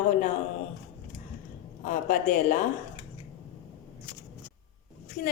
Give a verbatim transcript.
ako ng uh, padela.